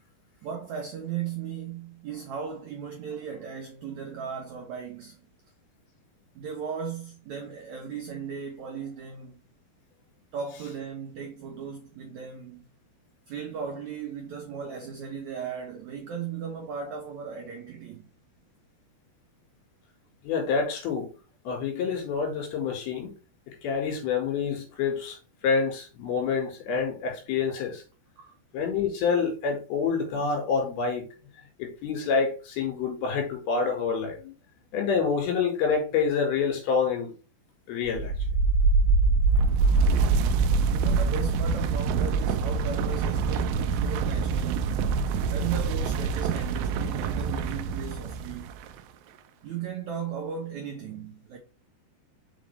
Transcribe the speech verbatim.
What fascinates me is how emotionally attached to their cars or bikes. They wash them every Sunday, polish them, talk to them, take photos with them, feel proudly with the small accessory they add. Vehicles become a part of our identity. Yeah, that's true. A vehicle is not just a machine, it carries memories, trips, friends, moments, and experiences. When we sell an old car or bike, it feels like saying goodbye to part of our life. And the emotional connect is a real strong and real actually. You know, the best part of long drive is how conversation flow naturally. When the road stretches endlessly and the music plays softly, you can talk about anything, like